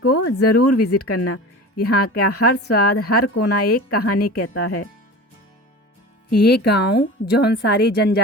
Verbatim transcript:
को ज़रूर विज़िट करना। यहाँ का हर स्वाद, हर कोना एक कहानी कहता है। ये गांव जौनसारी जनजाति